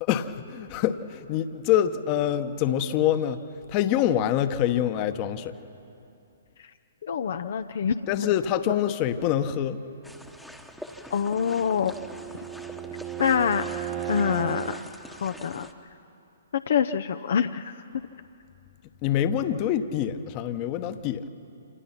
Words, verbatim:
你这呃怎么说呢？它用完了可以用来装水，用完了可以用。但是它装的水不能喝。哦，那嗯，好的，那这是什么？你没问对点上，你没问到点。